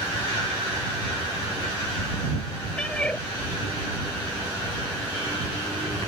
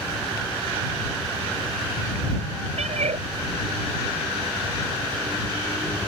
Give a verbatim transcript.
(no speech)